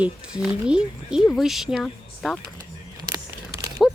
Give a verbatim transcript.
ківі і вишня. Так.